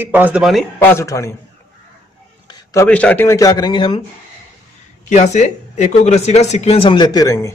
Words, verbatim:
पास दबानी, पास उठानी। तो अब स्टार्टिंग में क्या करेंगे हम कि यहाँ से एक एक रस्सी का सीक्वेंस हम लेते रहेंगे।